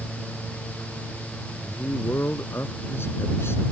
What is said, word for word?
The world of aesthetics.